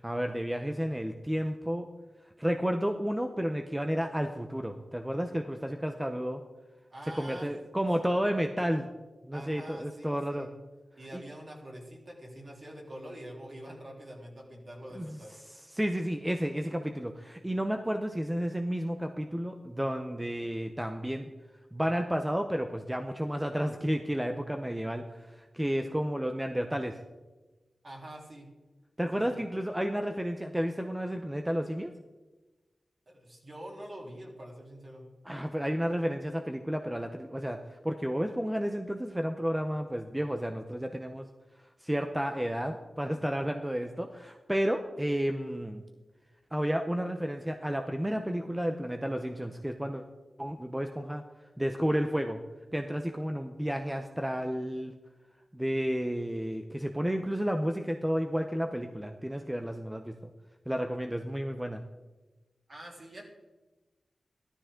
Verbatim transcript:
A ver, de viajes en el tiempo. Recuerdo uno, pero en el que iban era al futuro. ¿Te acuerdas que el crustáceo cascarudo se convierte ah, como todo de metal? No ajá, sé, to- es sí, todo sí. raro. Y había Y- una florecita que sí nacía de color y luego iban rápidamente a pintarlo de metal. Sí, sí, sí, ese, ese capítulo. Y no me acuerdo si ese es ese mismo capítulo donde también van al pasado, pero pues ya mucho más atrás que, que la época medieval, que es como los neandertales. Ajá, sí. ¿Te Sí, acuerdas que sí. incluso hay una referencia? ¿Te has visto alguna vez el planeta de los simios? Yo no lo vi, para ser sincero. Ah, pero hay una referencia a esa película, pero a la... tri- O sea, porque Bob Esponja en ese entonces era un programa pues viejo, o sea, nosotros ya tenemos cierta edad para estar hablando de esto, pero em, había una referencia a la primera película del planeta de los Simpsons, que es cuando Bob Esponja descubre el fuego, que entra así como en un viaje astral de... que se pone incluso la música y todo igual que en la película. Tienes que verla si no la has visto. Te la recomiendo, es muy muy buena. Ah, sí, ya.